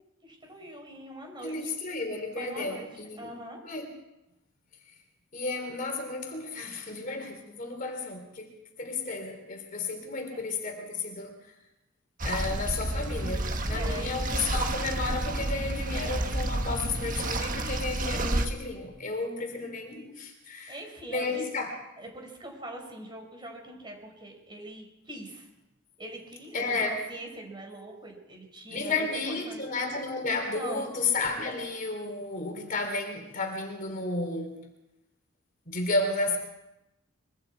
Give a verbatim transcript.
Destruiu em uma Ele noite. destruiu, ele Foi uma perdeu. noite. E, Aham. é, e é, nossa, muito complicado, de verdade, do fundo do coração. Que, que tristeza. Eu, eu sinto muito por isso ter acontecido ah, na sua família. Na minha, o pessoal comemora porque ganha dinheiro com apostas esportivas e porque ganha dinheiro no tigrinho. Eu prefiro nem, Enfim, nem é por, arriscar. é por isso que eu falo assim, joga, joga quem quer, porque ele quis. Ele quis, ele tem É, consciência, ele não é louco, ele, ele tinha, ele tem livre-arbítrio, condições. né? Todo mundo é Então, adulto, sabe ali o, o que tá, vem, tá vindo no, digamos assim.